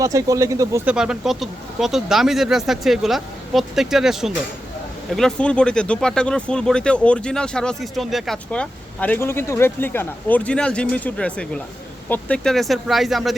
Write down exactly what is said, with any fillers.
বাছাই করলে কিন্তু বুঝতে পারবেন কত কত দামি যে ড্রেস থাকছে এগুলা প্রত্যেকটা ড্রেস সুন্দর এগুলোর ফুল বডিতে দোপাট্টাগুলোর ফুল বডিতে অরিজিনাল সারওয়াসি স্টোন দিয়ে কাজ করা আর এগুলো কিন্তু রেপ্লিকা না অরিজিনাল জিম্মিচু ড্রেস এগুলা প্রত্যেকটা ড্রেসের প্রাইস আমরা